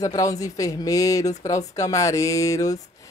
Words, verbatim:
para os enfermeiros, para os camareiros,